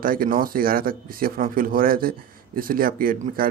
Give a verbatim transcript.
है कि नौ से ग्यारह तक पीसीएफ फॉर्म फिल हो रहे थे, इसलिए आपकी एडमिट कार्ड